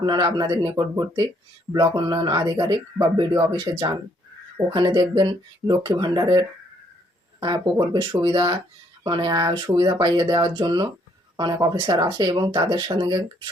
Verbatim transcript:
আপনারা আপনাদের নিকটবর্তী ব্লক উন্নয়ন আধিকারিক বা বিডিও অফিসে যান। ওখানে দেখবেন লক্ষ্মী ভাণ্ডারের প্রকল্পের সুবিধা মানে সুবিধা পাইয়ে দেওয়ার জন্য অনেক অফিসার আসে এবং তাদের সঙ্গে